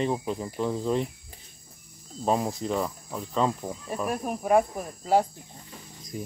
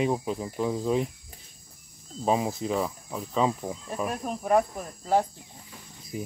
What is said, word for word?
Amigo, pues entonces hoy vamos a ir a, al campo. Esto a... es un frasco de plástico. Sí.